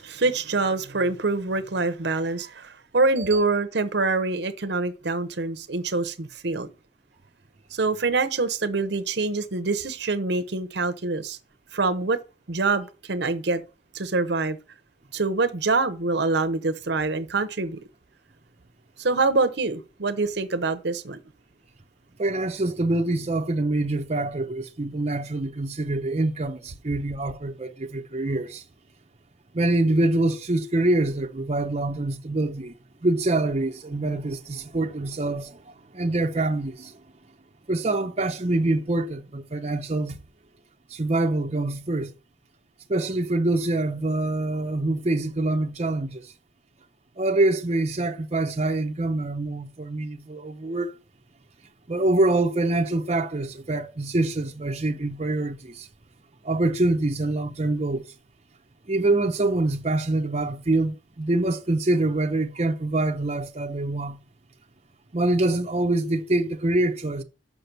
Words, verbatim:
switch jobs for improved work life balance, or endure temporary economic downturns in chosen field. So, financial stability changes the decision making calculus from what job can I get to survive to what job will allow me to thrive and contribute. So, how about you? What do you think about this one? Financial stability is often a major factor because people naturally consider the income and security offered by different careers. Many individuals choose careers that provide long term stability, good salaries, and benefits to support themselves and their families. For some, passion may be important, but financial survival comes first, especially for those who, have, uh, who face economic challenges. Others may sacrifice high income or more for meaningful overwork, but overall, financial factors affect decisions by shaping priorities, opportunities, and long term goals. Even when someone is passionate about a field, they must consider whether it can provide the lifestyle they want. Money doesn't always dictate the career choice.